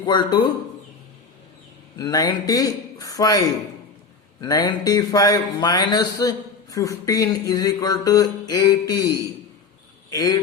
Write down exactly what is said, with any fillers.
equal to ninety-five. ninety-five minus fifteen is equal to eighty. eighty